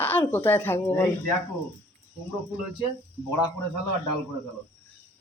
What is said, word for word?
আর কোথায় থাকবো? দেখো কুমড়ো ফুল হয়েছে, বড়া করে ফেলো আর ডাল করে ফেলো।